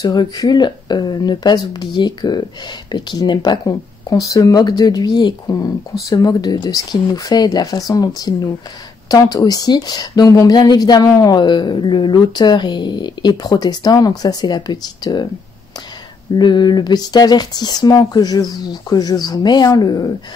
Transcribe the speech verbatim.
Ce recul, euh, ne pas oublier que, qu'il n'aime pas qu'on qu'on se moque de lui et qu'on qu'on se moque de, de ce qu'il nous fait et de la façon dont il nous tente aussi. Donc bon, bien évidemment, euh, l'auteur est, est protestant, donc ça c'est la petite... Euh, Le, le petit avertissement que je vous, que je vous mets, hein, le,